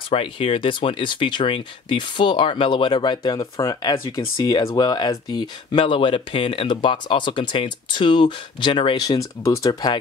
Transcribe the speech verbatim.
right here. This one is featuring the full art Meloetta right there on the front, as you can see, as well as the Meloetta pin, and the box also contains two Generations booster packs.